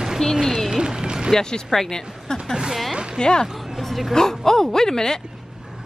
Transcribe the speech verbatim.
Skinny. Yeah, she's pregnant. Yeah? Yeah. Is it a girl? Oh, wait a minute.